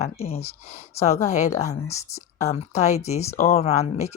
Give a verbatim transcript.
and inch. So I'll go ahead and um tie this all around, make